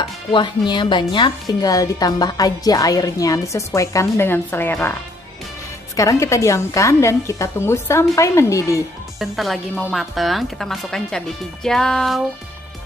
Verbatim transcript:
kuahnya banyak, tinggal ditambah aja airnya, disesuaikan dengan selera. Sekarang kita diamkan dan kita tunggu sampai mendidih. Bentar lagi mau mateng, kita masukkan cabai hijau,